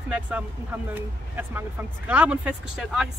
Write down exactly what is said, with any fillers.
Aufmerksam und haben dann erstmal angefangen zu graben und festgestellt, ah, hier